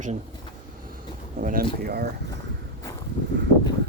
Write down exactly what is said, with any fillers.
of an N P R.